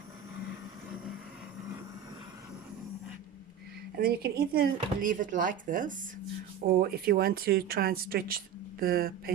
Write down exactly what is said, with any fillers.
And then you can either leave it like this, or if you want to try and stretch the paint